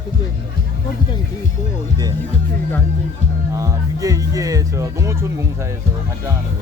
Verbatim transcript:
근데 골프장이 돼 있고 네. 이쪽이 앉아 있다. 아, 이게 이게 저 농어촌 공사에서 관장하는 거.